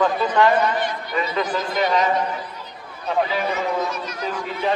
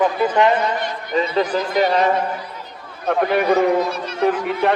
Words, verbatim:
उपस्थित है, उनसे सुनते हैं अपने गुरु शिव की